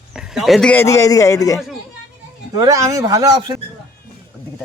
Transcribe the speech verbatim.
এদিকে এদিকে এদিকে এদিকে তোরে আমি ভালো অপশন